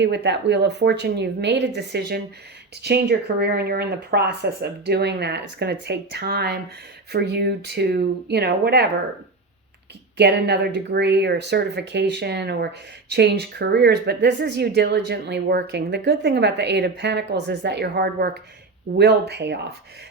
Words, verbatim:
With that Wheel of Fortune, you've made a decision to change your career and you're in the process of doing that. It's going to take time for you to, you know, whatever, get another degree or certification or change careers. But this is you diligently working. The good thing about the Eight of Pentacles is that your hard work will pay off.